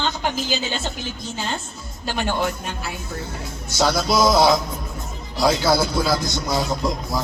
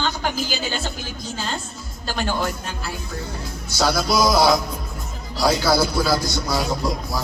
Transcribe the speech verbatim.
mga kapamilya nila sa Pilipinas na manood ng I'm Perfect. Sana po, uh, ay kalat po natin sa mga kapamilya.